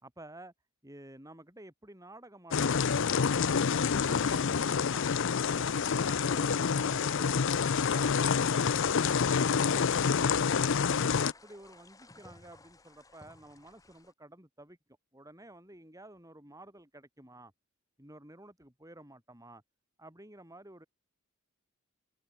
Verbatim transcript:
அப்ப எ நம்மகிட்ட எப்படி நாடகம் இப்படி ஒரு வஞ்சிக்கிறாங்க அப்படின்னு சொல்றப்ப நம்ம மனசு ரொம்ப கடந்து தவிக்கும். உடனே வந்து எங்கேயாவது இன்னொரு மாறுதல் கிடைக்குமா? இன்னொரு நிறுவனத்துக்கு போயிட மாட்டோமா? அப்படிங்கிற மாதிரி ஒரு